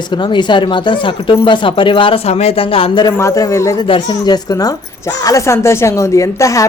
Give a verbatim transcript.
చేసుకున్నాం. ఈసారి మాత్రం సకుటుంబ సపరివార సమేతంగా అందరం మాత్రం వెళ్ళేది దర్శనం చేసుకున్నాం. చాలా సంతోషంగా ఉంది. ఎంత హ్యాపీ